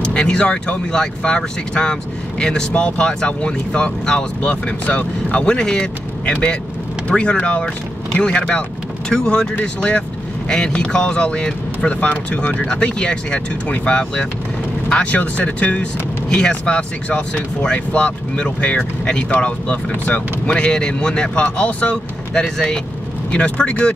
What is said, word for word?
And he's already told me like five or six times in the small pots I won, he thought I was bluffing him. So I went ahead and bet three hundred dollars. He only had about two hundred-ish left, and he calls all in for the final two hundred. I think he actually had two twenty-five left. I show the set of twos. He has five six offsuit for a flopped middle pair, and he thought I was bluffing him. So went ahead and won that pot. Also, that is a, you know, it's pretty good